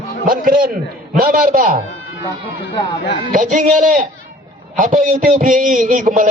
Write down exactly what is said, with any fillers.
Magkeren Namarba Kajing ele Hapo YouTube P I I